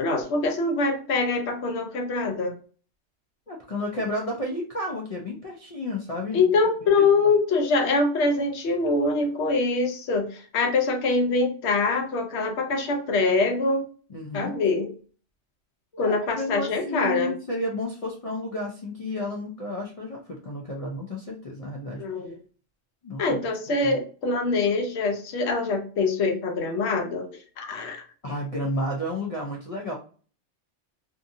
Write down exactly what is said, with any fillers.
Nossa, por que você não vai pegar aí pra Canoa Quebrada? É, porque Canoa Quebrada dá pra ir de carro aqui, é bem pertinho, sabe? Então pronto, já é um presente único isso. Aí a pessoa quer inventar, colocar lá pra caixa prego, Uhum. sabe? Quando É, a qualquer coisa passagem é assim, cara. seria bom se fosse pra um lugar assim que ela nunca. Acho que ela já foi pra Canoa Quebrada, não tenho certeza, na realidade. Hum. Não Ah, tenho então certeza. você planeja, se ela já pensou em ir pra Gramado? Ah, Gramado é um lugar muito legal.